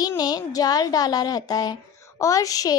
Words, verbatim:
ने जाल डाला रहता है और शेर